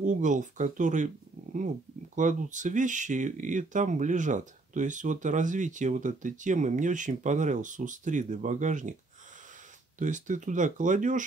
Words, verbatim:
угол, в который, ну, кладутся вещи и там лежат. То есть вот развитие вот этой темы мне очень понравился у Стриды багажник. То есть ты туда кладешь